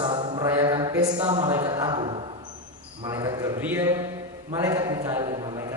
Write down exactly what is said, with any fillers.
saat merayakan pesta malaikat agung, malaikat Gabriel, malaikat Mikael, dan malaikat